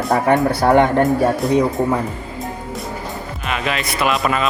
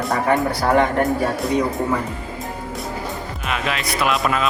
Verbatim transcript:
katakan bersalah dan jatuhi hukuman. Nah guys, setelah penangkapan